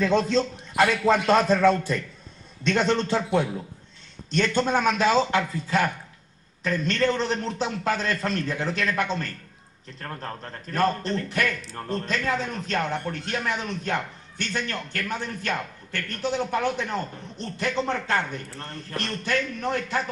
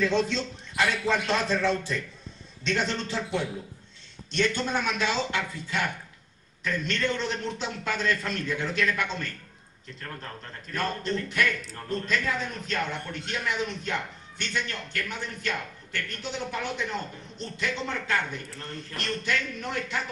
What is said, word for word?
negocio, a ver cuántos ha cerrado usted. Dígaselo usted al pueblo. Y esto me lo ha mandado al fiscal. tres mil euros de multa a un padre de familia que no tiene para comer. ¿Quién te lo ha mandado? No, usted. No, no, usted no, me ha denunciado, la policía me ha denunciado. Sí, señor. ¿Quién me ha denunciado? Pepito de los Palotes no. Usted como alcalde. Y usted no está...